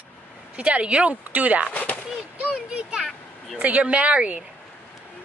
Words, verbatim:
See, Daddy, you don't do that. Don't do that. So you're married.